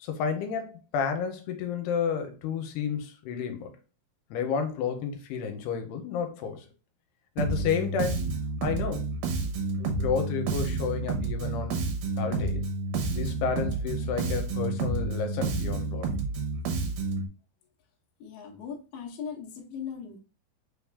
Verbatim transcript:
So finding a balance between the two seems really important. And I want vlogging to feel enjoyable, not forced. And at the same time, I know growth requires showing up even on dull days. This balance feels like a personal lesson beyond vlogging. Yeah, both passion and discipline are